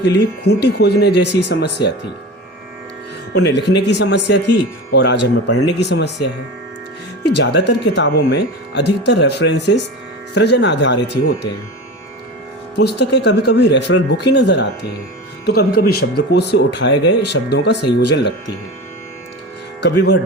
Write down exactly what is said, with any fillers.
के लिए खूंटी खोजने जैसी समस्या थी। उन्हें लिखने की समस्या थी और आज हमें पढ़ने की समस्या है। ये ज़्यादातर किताबों में अधिकतर रेफरेंसेस सृजन आधारित ही होते हैं। पुस्तकें कभी कभी रेफरल बुक ही नजर आती हैं, तो कभी कभी शब्दकोश से उठाए गए शब्दों का संयोजन लगती है। कभी वह